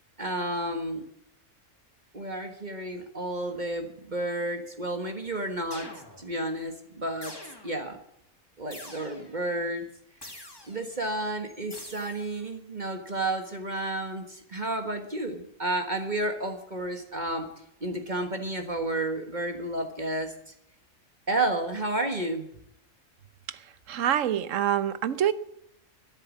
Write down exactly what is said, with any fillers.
Um, we are hearing all the birds. Well, maybe you are not, to be honest, but yeah, like there are birds. The sun is sunny, no clouds around. How about you? Uh, and we are, of course, um, in the company of our very beloved guest, Elle. How are you? Hi, um, I'm doing